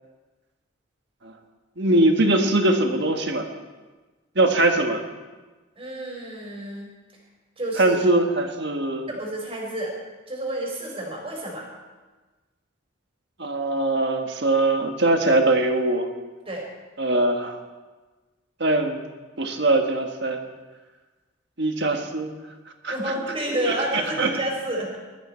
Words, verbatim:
你这个是个什么东西嘛？要猜什么？嗯，就是汉字还是？这不是猜字，就是问你是什么？为什么？呃，是加起来等于五。对。呃，但不是二加三，一加四。对的，二加三加四。